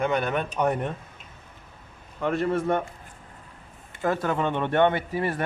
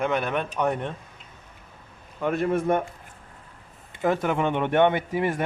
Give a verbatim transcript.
hemen hemen aynı. Aracımızla ön tarafına doğru devam ettiğimizde